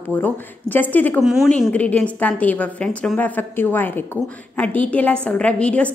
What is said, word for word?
போகிறோம். ஜஸ்ட் இதுக்கு மூணு இன்க்ரீடியன்ட்ஸ் தான் தேவை ஃப்ரெண்ட்ஸ். ரொம்ப எஃபெக்டிவாக இருக்கும். நான் டீட்டெயிலாக சொல்கிறேன். வீடியோஸ்